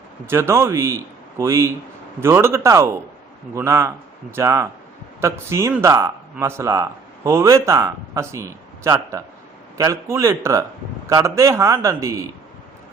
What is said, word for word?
ਜਦੋਂ ਵੀ ਕੋਈ ਜੋੜ ਘਟਾਓ, ਗੁਣਾ ਜਾਂ ਤਕਸੀਮ ਦਾ ਮਸਲਾ ਹੋਵੇ ਤਾਂ ਅਸੀਂ ਝੱਟ ਕੈਲਕੂਲੇਟਰ ਕੱਢਦੇ ਹਾਂ ਡੰਡੀ।